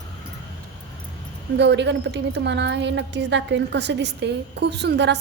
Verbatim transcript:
गौरी गणपती मी तुम्हाला हे नक्कीच दाखवेन कसं दिसते. खूप सुंदर असं